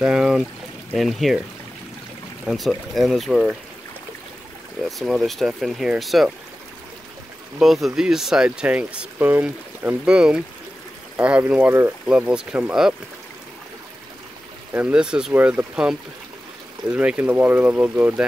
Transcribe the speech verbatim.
down in here. And so, and this where we got some other stuff in here. So both of these side tanks, boom and boom, are having water levels come up. And this is where the pump is making the water level go down.